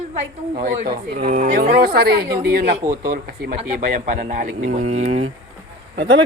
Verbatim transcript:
Ba itong oh, gold ito. Sila. Mm. Yung rosary, hindi yun naputol kasi matibay ang pananalig ni Boss Jimmy. Mm. Ah,